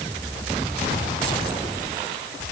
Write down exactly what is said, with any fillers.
(no speech)